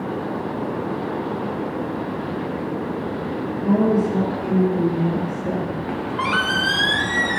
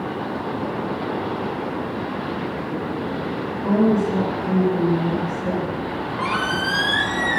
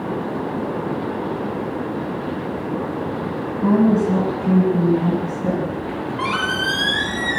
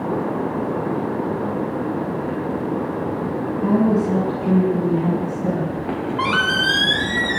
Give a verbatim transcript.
I was not feeling myself.